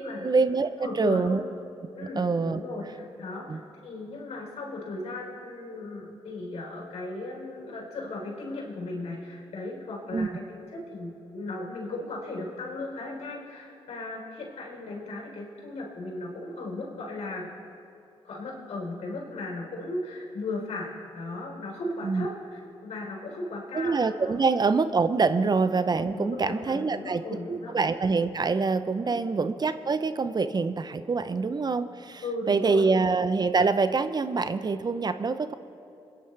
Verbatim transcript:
Linh ấy, con trường ờ. Đúng rồi. Đó, thì nhưng mà sau một thời gian, ừm, thì, ờ, cái, ưm, ờ, dựa vào cái kinh nghiệm của mình này, đấy, hoặc là Ừm. cái tính chất thì nó mình cũng có thể được tăng lương khá là nhanh. Và hiện tại mình đánh giá thì cái thu nhập của mình nó cũng ở mức, gọi là, gọi mức ở một cái mức mà nó cũng vừa phải, đó, nó không quá Ừm. thấp và nó cũng không quá Tức cao. là cũng đang ở mức ổn định rồi và bạn cũng Đúng cảm rồi, thấy là mức tài ổn định chính của rồi. bạn là hiện tại là cũng đang vững chắc với cái công việc hiện tại của bạn, đúng hông? Ừ, Vậy đúng rồi. thì, à, hiện tại là về cá nhân bạn thì thu nhập đối với con